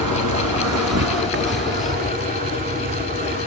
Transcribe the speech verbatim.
(no speech)